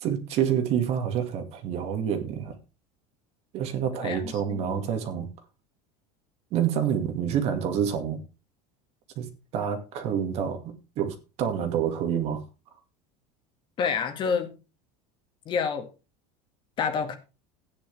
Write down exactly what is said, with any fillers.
这个去这个地方好像很很遥远呀，要先到台中，然后再从那张你你去南投是从就是搭客运到有到南投的客运吗？对啊，就要搭到